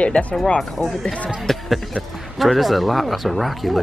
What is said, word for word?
That's a rock over there. Bro, there's a lot. That's a rock you look.